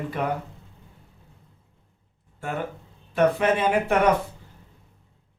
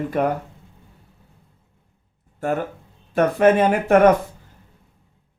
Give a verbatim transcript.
का तर तरफेन यानी तरफ